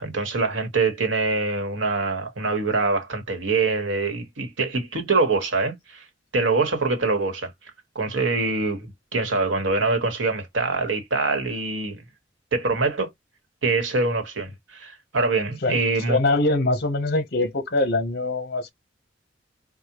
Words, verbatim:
Entonces la gente tiene una, una vibra bastante bien eh, y, y te- y tú te lo gozas, ¿eh? Te lo gozas porque te lo gozas. Conse- quién sabe, cuando venga a consigue amistad y tal, y te prometo que esa es una opción. Ahora bien, Suena, eh, mo- suena bien, más o menos en qué época del año más.